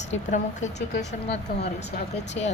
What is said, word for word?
શ્રી પ્રમુખ એજ્યુકેશનમાં તમારું સ્વાગત છે।